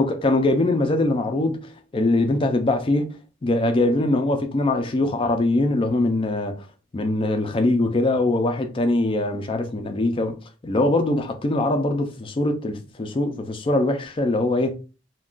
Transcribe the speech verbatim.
كانوا جايبين المزاد اللي معروض اللي البنت هتتباع فيه، جا- جايبين ان هو في اتنين شيوخ عربيين اللي هم من من الخليج وكده، وواحد تاني مش عارف من امريكا، اللي هو برضو حاطين العرب برضو في صورة في سوق في الصورة الوحشة اللي هو ايه،